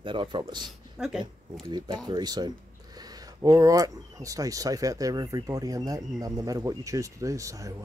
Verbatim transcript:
That I promise. Okay. Yeah, we'll give it back very soon. All right. Well, stay safe out there, everybody, and that, and um, no matter what you choose to do. So.